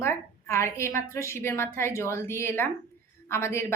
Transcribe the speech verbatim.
আর এইমাত্র শিবের মাথায় জল দিয়ে এলাম। আমাদের